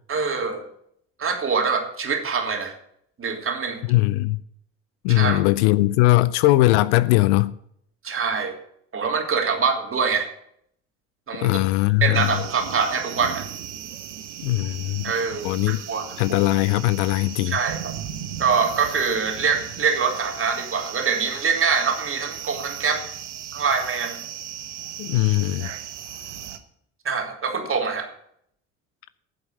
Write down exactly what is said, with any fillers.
เออน่ากลัวนะแบบชีวิตพังเลยนะดื่มครั้งหนึ่งอืมอืใช่มบางทีมันก็ช่วงเวลาแป๊บเดียวเนาะใช่ผมแล้วมันเกิดแถวบ้านผมด้วยไงตรงอ่ตรงเส้นานั้นอะผมขับผ่านแทบทุกวันอะอืมเออโอ้นี่น่ากลัวอันตรายครับอันตรายจริงใช่ครับก็ก็คือเรียกเรียกรถสาธารณะดีกว่าก็เดี๋ยวนี้มันเรียกง่ายเนาะมีทั้งกงทั้งแก๊ปทั้งไลน์แมนอืมใช่แล้วคุณพงษ์นะฮะ